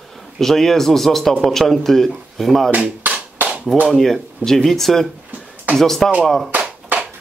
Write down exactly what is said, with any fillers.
że Jezus został poczęty w Marii, w łonie dziewicy i została